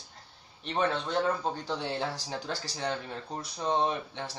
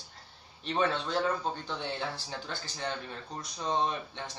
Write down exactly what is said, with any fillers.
Y bueno, os voy a hablar un poquito de las asignaturas que se dan en el primer curso, las